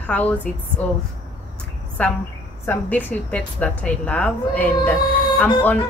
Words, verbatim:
houses of some some little pets that I love, and uh, I'm on